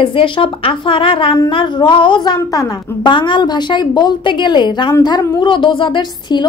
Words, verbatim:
যেসব আফারা রান্নার রও জানতা না, বাঙাল ভাষায় বলতে গেলে রান্ধার মুরদ যাদের ছিল